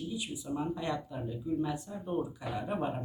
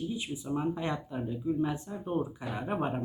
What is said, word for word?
hiçbir zaman hayatlarında gülmezler, doğru karara varamazlar.